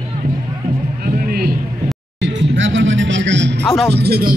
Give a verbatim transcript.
व्यापार गर्ने मालका